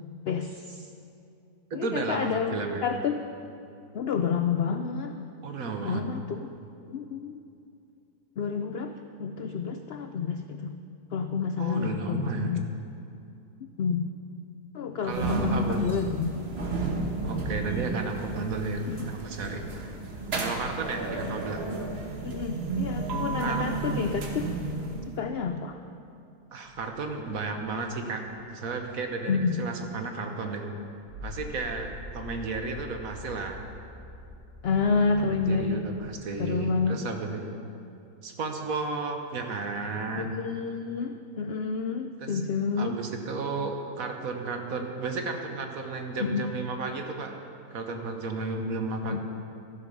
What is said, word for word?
Yes. Itu Ini udah kakak lama ada filmnya. kartu. Udah, udah lama banget. Oh, udah lama banget. Lama tuh. Mm-mm. dua ribu berapa? tujuh belas atau delapan belas gitu. Kalau aku nggak salah Oh, ya, udah kalau lama ya. tahunnya. Mm. Oh, kalau Kalau apa? nonton-nonton dulu nih. Oke, nanti akan aku tonton yang aku cari. Kalau kartun ya, yang novel. Mm-mm. Iya, aku mau nanya Nah, kartu nih. Kartu sukanya apa? ah, kartun banyak banget sih kan. Soalnya kayak dari dari kecil langsung mana kartun deh. Pasti kayak Tom and Jerry itu udah pasti lah. Ah, Tom Tom and and Jerry Jerry. udah pasti. Seru banget Terus apa itu. nih? SpongeBob, ya kan? Mm-mm. Mm-mm. Terus Setuju. abis itu kartun-kartun, biasanya kartun-kartun yang jam-jam lima pagi tuh kak. Kartun-kartun jam lima pagi.